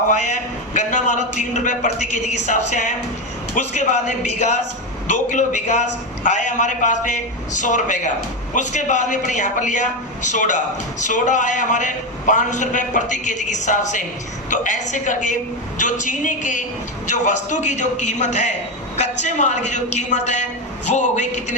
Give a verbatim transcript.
आया है। गन्ना मानो तीन रुपए प्रति केजी के हिसाब से आया है। उसके बाद में बिगास दो किलो बिगास आया हमारे पास पे सौ रुपए का। उसके बाद में अपने यहाँ पर लिया सोडा, सोडा आया हमारे पाँच सौ रुपए प्रति केजी के हिसाब से। तो ऐसे करके जो चीनी की जो वस्तु की जो कीमत है, कच्चे माल की जो कीमत है वो हो गई कितने